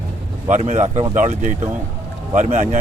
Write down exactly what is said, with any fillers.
వారి మీద అక్రమ దాడులు చేయటం, వారి మీద అన్యాయం